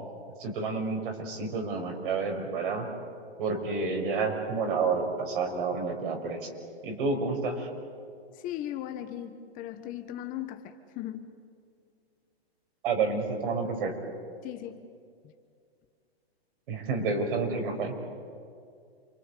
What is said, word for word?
Estoy tomándome un cafecito cuando me acabe de preparar, porque ya es como la hora, pasada la hora en la que me aparece. ¿Y tú cómo estás? Sí, yo igual aquí, pero estoy tomando un café. Ah, también estás tomando un café. Sí, sí. ¿Te gusta mucho el café?